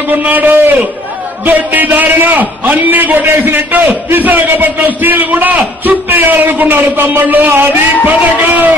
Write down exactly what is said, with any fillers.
ఉన్నాడు దొడ్డి దారిన అన్ని కొట్టేసినట్టు విశాఖపట్నం స్టీల్ కూడా చుట్టేయాలనుకున్నాడు తమ్ముళ్ళు. అది పథకం.